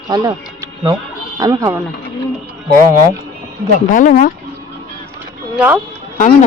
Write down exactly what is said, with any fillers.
ভালো নাও আমি খাবো না বাবা নাও ভালো মা নাও আমি